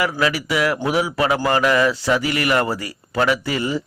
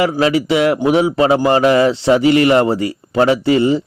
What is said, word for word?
நடித்த முதல் படமான சதிலீலாவதி படத்தில்